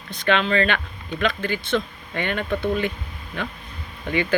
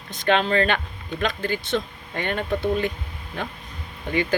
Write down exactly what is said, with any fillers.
scammer na i-block diretso, kaya na nagpatuli, no?